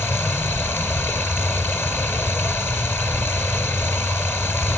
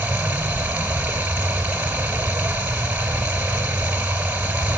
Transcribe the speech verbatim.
(no speech)